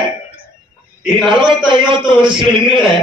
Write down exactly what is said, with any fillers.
ಈ ನಲವತ್ತು ಐವತ್ತು ವರ್ಷಗಳ ಹಿಂದೆ